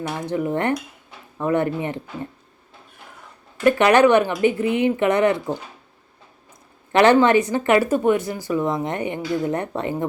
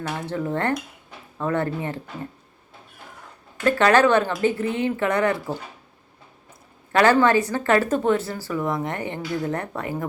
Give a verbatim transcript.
நான் சொல்லுவேன். அவ்வளோ அருமையாக இருக்குங்க. அப்படியே கலர் பாருங்க, அப்படியே க்ரீன் கலராக இருக்கும். கலர் மாறிடுச்சுன்னா கடுத்து போயிடுச்சுன்னு சொல்லுவாங்க எங்கள் இதில், எங்கள்